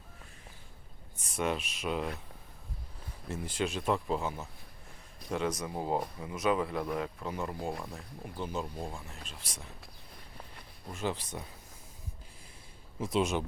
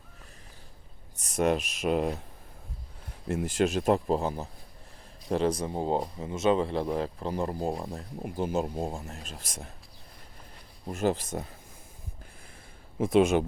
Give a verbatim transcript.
Це ж він ще ж і так погано перезимував. Він вже виглядає як пронормований. Ну, донормований вже все. Уже все. Ну, то вже